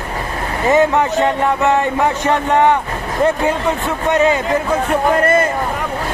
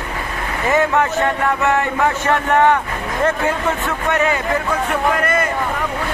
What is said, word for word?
ए माशाल्लाह भाई माशाल्लाह, ये बिल्कुल सुपर है, बिल्कुल सुपर है।